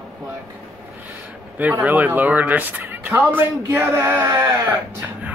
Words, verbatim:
Black. They really lowered their standards. Come and get it!